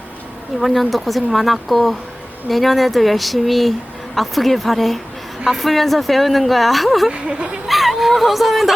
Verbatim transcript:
이번 연도 고생 많았고 내년에도 열심히 아프길 바래. 아프면서 배우는 거야. 어, 감사합니다.